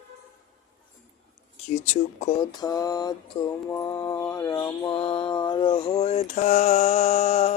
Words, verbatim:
কিছু কথা তোমার আমার হয়ে থাক।